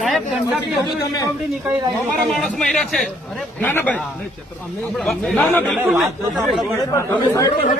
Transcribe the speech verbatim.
સાહેબ ગંદકી હજુ તમે અમારા માણસ મર્યા છે. ના ના ભાઈ, ના ના બિલકુલ નહીં.